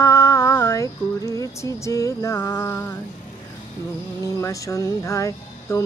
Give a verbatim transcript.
করেছি যে লাল পূর্ণিমা সন্ধ্যায়